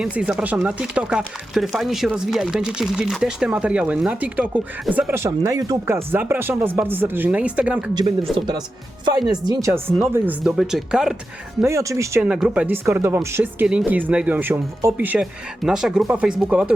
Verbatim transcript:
Więcej zapraszam na TikToka, który fajnie się rozwija i będziecie widzieli też te materiały na TikToku. Zapraszam na YouTubeka, zapraszam was bardzo serdecznie na Instagramkę, gdzie będę wrzucał teraz fajne zdjęcia z nowych zdobyczy kart. No i oczywiście na grupę Discordową. Wszystkie linki znajdują się w opisie. Nasza grupa facebookowa to